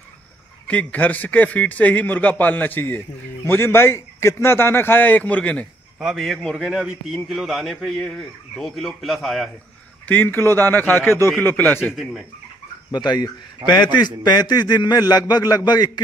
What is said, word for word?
कि घर के फीड से ही मुर्गा पालना चाहिए। मुजीब भाई, कितना दाना खाया एक मुर्गे ने? हाँ, एक मुर्गे ने अभी तीन किलो दाने पे ये दो किलो प्लस आया है। तीन किलो दाना खा के दो किलो प्लस है दिन में, बताइए। पैंतीस पैंतीस दिन में लगभग लगभग इक्कीस